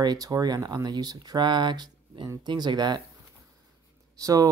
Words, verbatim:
Tori on, on the use of tracks and things like that. So